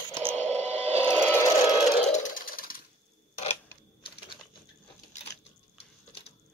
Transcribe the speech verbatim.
(no speech)